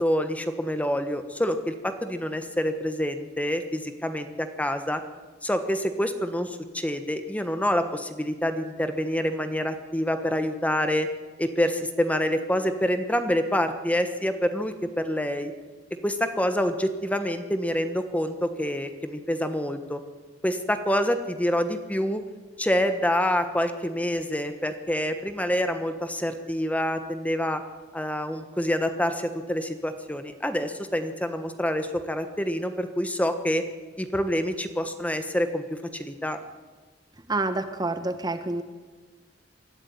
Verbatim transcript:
tutto liscio come l'olio, solo che il fatto di non essere presente fisicamente a casa, so che se questo non succede, io non ho la possibilità di intervenire in maniera attiva per aiutare e per sistemare le cose per entrambe le parti, eh, sia per lui che per lei. E questa cosa oggettivamente mi rendo conto che, che mi pesa molto. Questa cosa, ti dirò di più, c'è da qualche mese, perché prima lei era molto assertiva, tendeva a un- così adattarsi a tutte le situazioni. Adesso sta iniziando a mostrare il suo caratterino, per cui so che i problemi ci possono essere con più facilità. Ah, d'accordo, okay, quindi